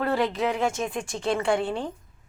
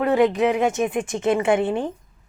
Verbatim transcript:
ఇప్పుడు రెగ్యులర్గా చేసే చికెన్ కర్రీని